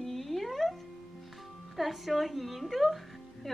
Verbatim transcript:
Ih, tá sorrindo?